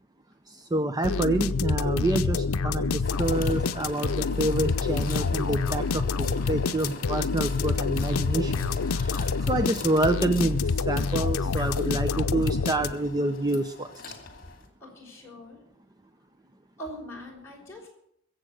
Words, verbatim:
So, hi Farid, uh, we are just gonna discuss about the favorite channels and the impact of literature, personal growth, and imagination. So, I just welcome you in this sample. So, I would like you to start with your views first. Okay, sure. Oh man, I just